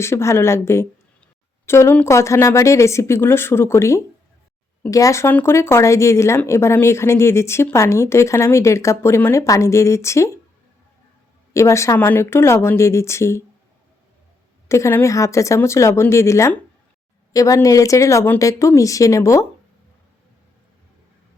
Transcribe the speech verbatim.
বেশি ভালো লাগবে। চলুন কথা না বাড়িয়ে রেসিপিগুলো শুরু করি। গ্যাস অন করে কড়াই দিয়ে দিলাম। এবার আমি এখানে দিয়ে দিচ্ছি পানি। তো এখানে আমি দেড় কাপ পরিমাণে পানি দিয়ে দিচ্ছি। এবার সামান্য একটু লবণ দিয়ে দিচ্ছি। তো এখানে আমি হাফ চা চামচ লবণ দিয়ে দিলাম। এবার নেড়ে চেড়ে লবণটা একটু মিশিয়ে নেব।